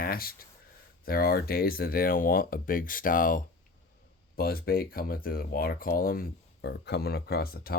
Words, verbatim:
past, there are days that they don't want a big style buzzbait coming through the water column or coming across the top.